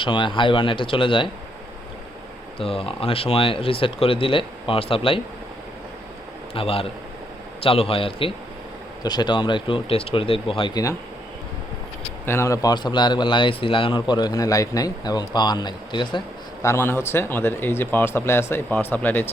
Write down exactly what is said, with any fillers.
সময় হাই বার্নেটে চলে যায়, তো অনেক সময় রিসেট করে দিলে পাওয়ার সাপ্লাই আবার চালু হয় আর কি। তো সেটাও আমরা একটু টেস্ট করে দেখব হয় কি না। এখানে আমরা পাওয়ার সাপ্লাই আরেকবার লাগাইছি, লাগানোর পরেও এখানে লাইট নাই এবং পাওয়ার নাই, ঠিক আছে। তার মানে হচ্ছে আমাদের এই যে পাওয়ার সাপ্লাই আছে, এই পাওয়ার সাপ্লাইটা